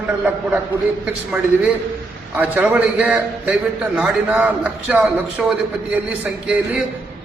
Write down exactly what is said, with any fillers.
ಕೂಡ ಕೂಡಿ ಫಿಕ್ಸ್ ಮಾಡಿದೀವಿ. ಆ ಚಳವಳಿಗೆ ದಯವಿಟ್ಟು ನಾಡಿನ ಲಕ್ಷ ಲಕ್ಷೋಧಿಪತಿಯಲ್ಲಿ ಸಂಖ್ಯೆಯಲ್ಲಿ